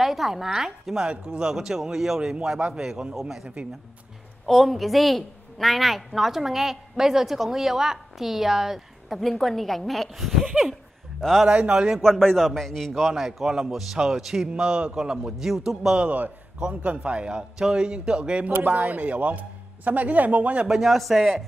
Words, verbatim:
Đây thoải mái. Nhưng mà giờ con chưa có người yêu thì mua iPad về con ôm mẹ xem phim nhá. Ôm cái gì? Này này, nói cho mà nghe. Bây giờ chưa có người yêu á thì uh, tập Liên Quân đi gánh mẹ. Ờ đấy, nói Liên Quân, bây giờ mẹ nhìn con này, con là một streamer, con là một YouTuber rồi. Con cần phải uh, chơi những tựa game thôi mobile, mẹ hiểu không? Sao mẹ cứ nhảy mồm quá nhỉ? Bây nhá, xe